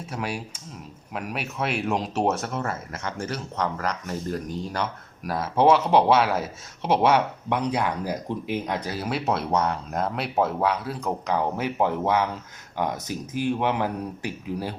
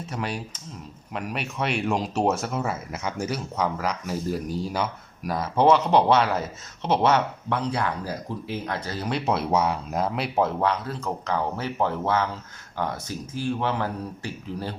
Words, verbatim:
ทำไมมันไม่ค่อยลงตัวสักเท่าไหร่นะครับในเรื่องของความรักในเดือนนี้เนาะนะเพราะว่าเขาบอกว่าอะไรเขาบอกว่าบางอย่างเนี่ยคุณเองอาจจะยังไม่ปล่อยวางนะไม่ปล่อยวางเรื่องเก่าๆไม่ปล่อยวางสิ่งที่ว่ามันติดอยู่ใน